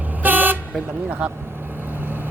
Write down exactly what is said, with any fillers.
เป็นแบบนี้นะครับ